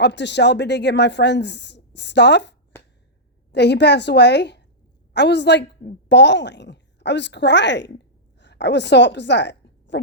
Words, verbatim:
up to Shelby to get my friend's stuff that he passed away, I was like bawling. I was crying. I was so upset.